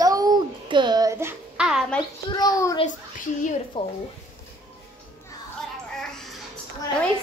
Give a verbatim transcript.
So good. Ah, my throat is beautiful. Whatever. Whatever.